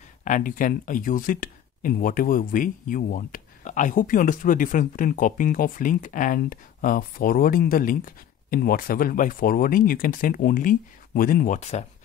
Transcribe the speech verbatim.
and you can uh, use it in whatever way you want. I hope you understood the difference between copying of link and uh, forwarding the link in WhatsApp. Well, by forwarding, you can send only within WhatsApp.